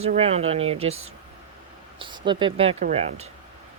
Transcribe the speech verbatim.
around on you, just flip it back around.